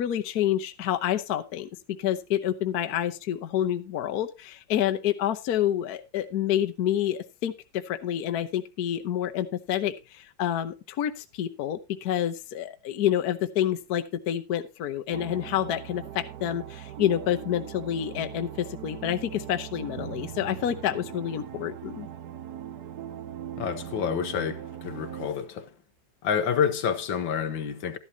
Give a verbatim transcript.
really changed how I saw things because it opened my eyes to a whole new world. And it also uh, made me think differently and I think be more empathetic um, towards people because, uh, you know, of the things like that they went through and, and how that can affect them, you know, both mentally and, and physically, but I think especially mentally. So I feel like that was really important. Oh, that's cool. I wish I could recall the time. I, I've read stuff similar. I mean, you think